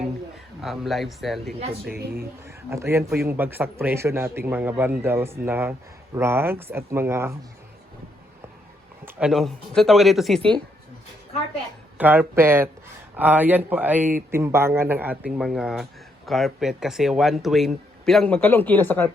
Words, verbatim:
um, live selling today. At ayan po yung bagsak presyo nating mga bundles na rugs at mga ano, so tawag dito, Sisi? Carpet. Carpet. Uh, yan po ay timbangan ng ating mga carpet kasi one twenty. Pilang magkalong kilo sa carpet?